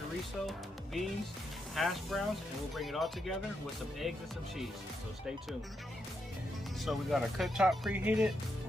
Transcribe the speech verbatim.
chorizo, beans, hash browns, and we'll bring it all together with some eggs and some cheese. So stay tuned. So we got our cooktop preheated.